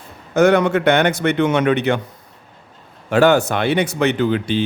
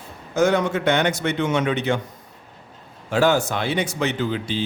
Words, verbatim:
അതുപോലെ നമുക്ക് tan X by two കണ്ടുപിടിക്കാം. എടാ സൈൻ എക്സ് ബൈ ടു കിട്ടി,